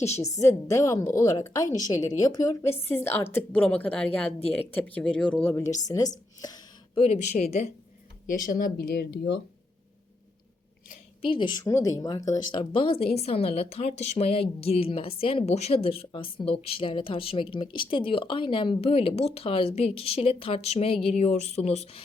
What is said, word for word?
kişi size devamlı olarak aynı şeyleri yapıyor ve siz de artık burama kadar geldi diyerek tepki veriyor olabilirsiniz. Böyle bir şey de yaşanabilir diyor. Bir de şunu diyeyim arkadaşlar, bazı insanlarla tartışmaya girilmez. Yani boşadır aslında o kişilerle tartışmaya girmek. İşte diyor aynen böyle bu tarz bir kişiyle tartışmaya giriyorsunuz.